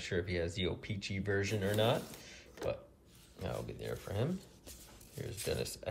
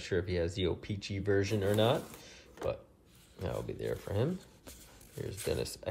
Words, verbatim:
Not sure if he has the O P G version or not, but that'll be there for him. Here's Dennis